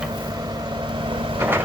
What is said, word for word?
(no speech)